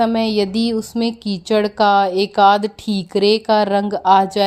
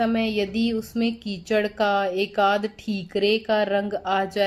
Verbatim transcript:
समय यदि उसमें कीचड़ का एक आध ठीकरे का रंग आ जाए